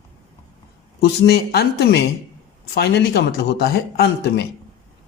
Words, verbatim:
उसने अंत में, फाइनली का मतलब होता है अंत में,